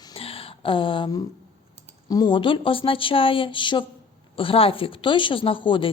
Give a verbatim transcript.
Модуль означає, що графік той, що знаходиться